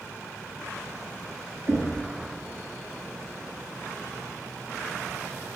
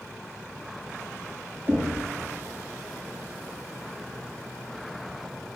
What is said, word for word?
(no speech)